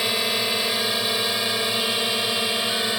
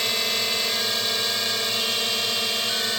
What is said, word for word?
(no speech)